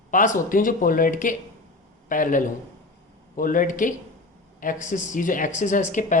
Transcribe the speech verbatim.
पास होती हैं जो पोलराइड के पैरेलल हों। पोलराइड के एक्सिस, ये जो एक्सिस है इसके